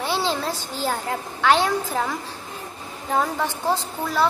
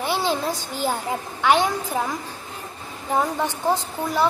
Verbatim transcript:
My name is V R. I am from Don Bosco School of